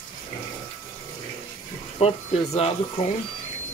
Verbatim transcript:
Pó pesado com